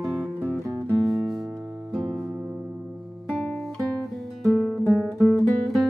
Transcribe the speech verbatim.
(no speech)